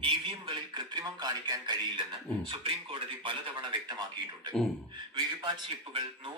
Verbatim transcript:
E V എമ്മുകളിൽ കൃത്രിമം കാണിക്കാൻ കഴിയില്ലെന്ന് സുപ്രീം കോടതി പലതവണ വ്യക്തമാക്കിയിട്ടുണ്ട്. വിവിപാറ്റ് സ്ലിപ്പുകൾ